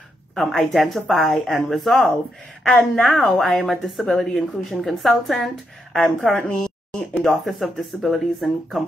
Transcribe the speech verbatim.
um, identify and resolve. And now I am a disability inclusion consultant. I'm currently in the Office of Disabilities and